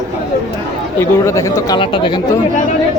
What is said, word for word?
এই গরুটা দেখেন তো, কালারটা দেখেন তো,